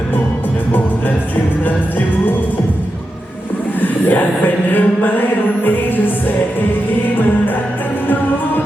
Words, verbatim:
อยากเป็นหรือไม่ตรงนี้จะเสกให้พี่มารักกันน้อง